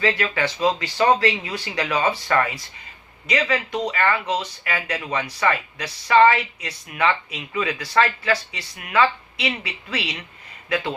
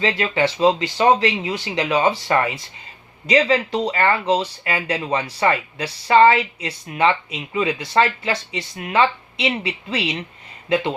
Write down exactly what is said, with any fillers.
video test will be solving using the law of sines. Given two angles and then one side. The side is not included. The side plus is not in between the two